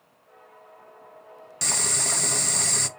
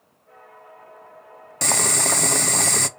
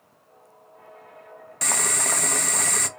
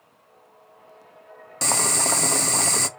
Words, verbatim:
(no speech)